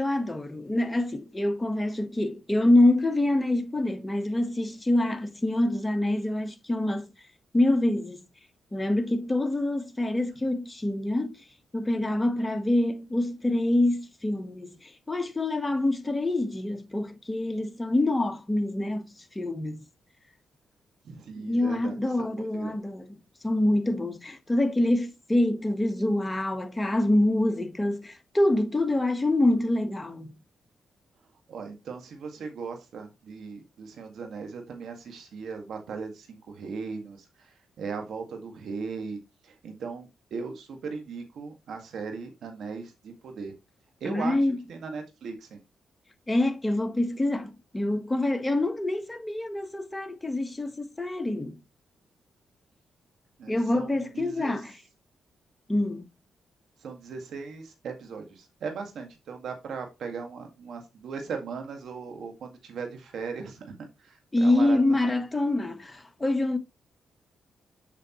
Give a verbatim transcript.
Eu adoro. Né, assim, eu confesso que eu nunca vi Anéis de Poder, mas eu assisti a Senhor dos Anéis, eu acho que umas mil vezes. Eu lembro que todas as férias que eu tinha, eu pegava para ver os três filmes. Eu acho que eu levava uns três dias, porque eles são enormes, né, os filmes. E Sim, eu verdade, são adoro, muito eu grandes. adoro. São muito bons. Todo aquele efeito visual, aquelas músicas, tudo, tudo eu acho muito legal. Ó, então se você gosta de do Senhor dos Anéis, eu também assisti a Batalha de Cinco Reinos, é, A Volta do Rei. Então, eu super indico a série Anéis de Poder. Eu acho Ai, que tem na Netflix, hein? é, eu vou pesquisar. Eu, conver- eu nunca nem sabia dessa série, que existia essa série. É, Eu vou são pesquisar. dezesseis, Hum. são dezesseis episódios. É bastante, então dá para pegar uma, umas duas semanas ou, ou quando tiver de férias para E maratonar. maratonar. Ô, Ju,